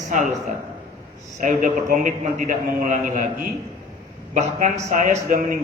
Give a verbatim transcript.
Sal, Ustaz. Saya sudah berkomitmen tidak mengulangi lagi. Bahkan saya sudah meninggalkan